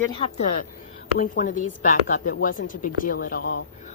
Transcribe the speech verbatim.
Did have to link one of these back up. It wasn't a big deal at all.